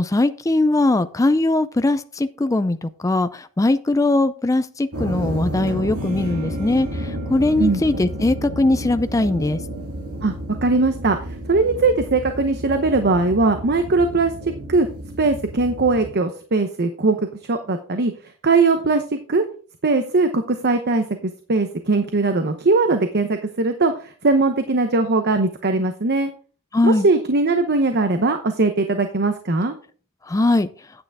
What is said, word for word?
最近は海洋プラスチックごみとかマイクロプラスチックの話題をよく見るんですね。これについうん。て正確に調べたいんです。あ、わかりました。それについて正確に調べる場合は、マイクロプラスチックスペース健康影響スペース報告書だったり、海洋プラスチックスペース国際対策スペース研究などのキーワードで検索すると、専門的な情報が見つかりますね。もはい。し気になる分野があれば教えていただけますか？はい。